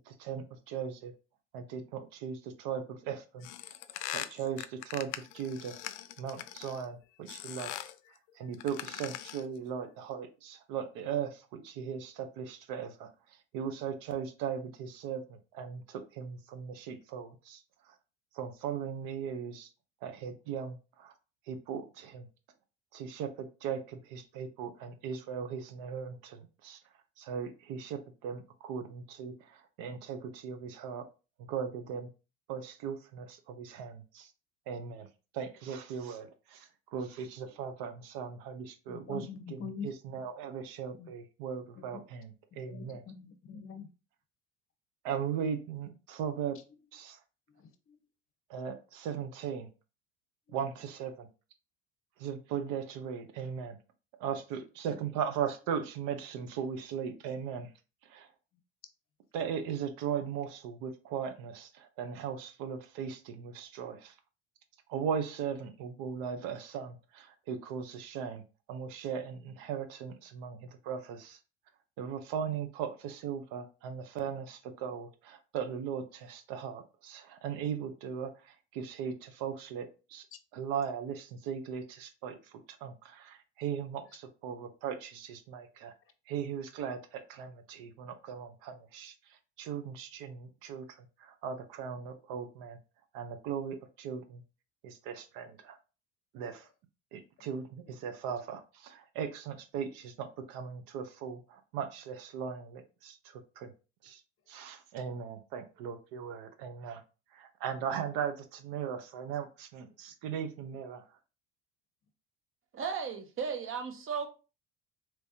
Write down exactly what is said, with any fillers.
the tent of Joseph, and did not choose the tribe of Ephraim, but chose the tribe of Judah, Mount Zion, which he loved. And he built a sanctuary like the heights, like the earth which he established forever. He also chose David his servant, and took him from the sheepfolds. From following the ewes that he had young, he brought to him, to shepherd Jacob his people, and Israel his inheritance. So he shepherded them according to the integrity of his heart, and guided them by skillfulness of his hands. Amen. Thank you, Lord, for your word. Glory be to the Father, and Son, and Holy Spirit, was beginning, is now, ever shall be, world without end. Amen. And we read Proverbs uh, seventeen, one to seven. Is everybody there to read? Amen. Our second part of our spiritual medicine before we sleep. Amen. Better is a dry morsel with quietness than a house full of feasting with strife. A wise servant will rule over a son who causes shame, and will share an inheritance among the brothers. The refining pot for silver and the furnace for gold, but the Lord tests the hearts. An evildoer gives heed to false lips, a liar listens eagerly to spiteful tongue. He who mocks the poor reproaches his maker. He who is glad at calamity will not go unpunished. Children's children are the crown of old men, and the glory of children is their splendour. Their children is their father. Excellent speech is not becoming to a fool, much less lying lips to a prince. Amen. Thank the Lord for your word. Amen. And I hand over to Mira for announcements. Good evening, Mira. Hey, hey, I'm so